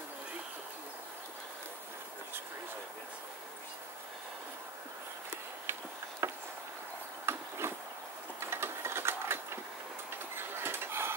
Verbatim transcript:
(no speech)